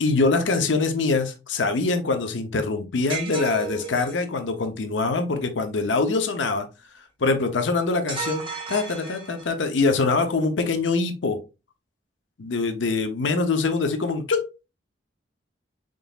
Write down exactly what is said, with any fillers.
Y yo las canciones mías sabían cuando se interrumpían de la descarga y cuando continuaban, porque cuando el audio sonaba, por ejemplo, está sonando la canción ta, ta, ta, ta, ta, ta, y ya sonaba como un pequeño hipo de, de menos de un segundo, así como un chuc.